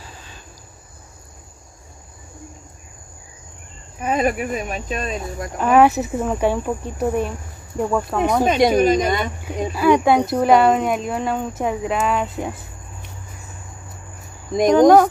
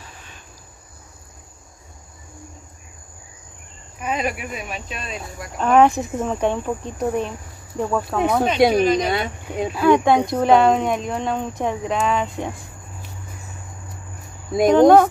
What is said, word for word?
Ah, lo que se manchó del guacamole. Ah, sí, es que se me cayó un poquito de, de guacamole. Tan chula, ah, tan chula, doña Leona, muchas gracias. Me gusta. No,